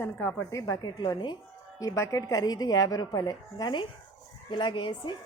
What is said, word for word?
కాబట్టి బకెట్లోని ఈ బకెట్ ఖరీదు యాభై రూపాయలే కానీ ఇలాగ వేసి